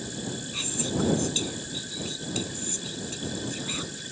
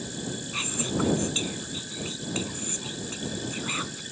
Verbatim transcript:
I think we're returning to the lake for food. You're out.